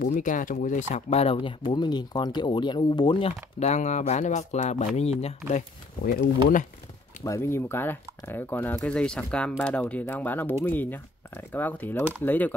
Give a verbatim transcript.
bốn mươi k trong cái dây sạc ba đầu nha, bốn mươi nghìn. Còn cái ổ điện U bốn nhá, đang bán cho bác là bảy mươi nghìn nhá. Đây, ổ điện U bốn này, bảy mươi nghìn một cái đây. Đấy, còn cái dây sạc cam ba đầu thì đang bán là bốn mươi nghìn nhá. Đấy, các bác có thể lấy lấy được